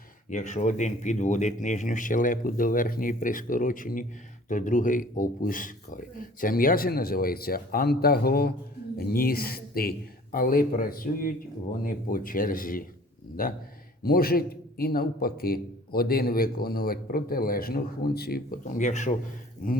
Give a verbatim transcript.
Якщо один підводить нижню щелепу до верхньої при скороченні, то другий опускає. Це м'язи називаються антагоністи, але працюють вони по черзі. Да? Можуть і навпаки, один виконувати протилежну функцію, потім, якщо